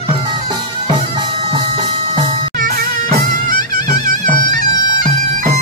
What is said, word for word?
(no speech)